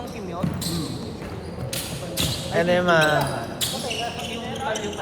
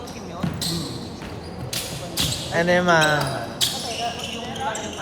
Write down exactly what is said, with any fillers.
Ano yung mga